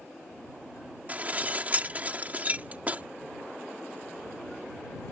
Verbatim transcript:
(no speech)